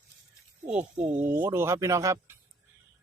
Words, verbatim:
โอ้โหดูครับพี่น้องครับ